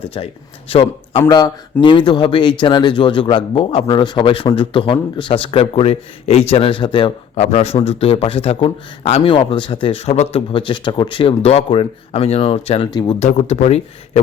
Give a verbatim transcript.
চাই। সো আমরা নিয়মিতভাবে এই চ্যানেলে যোগাযোগ রাখবো, আপনারা সবাই সংযুক্ত হন, সাবস্ক্রাইব করে এই চ্যানেলের সাথে আপনারা সংযুক্ত হয়ে পাশে থাকুন। আমিও আপনাদের সাথে সর্বাত্মকভাবে চেষ্টা করছি এবং দোয়া করেন আমি যেন চ্যানেলটি উদ্ধার করতে পারি।